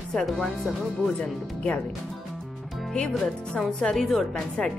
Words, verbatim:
सर्वांसह भोजन घ्यावे. हे व्रत संसारी जोडप्यांसाठी